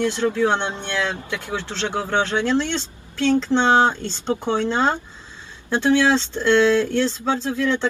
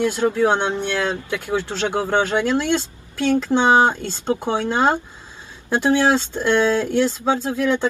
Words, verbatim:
Nie zrobiła na mnie jakiegoś dużego wrażenia. No jest piękna i spokojna, natomiast jest bardzo wiele takich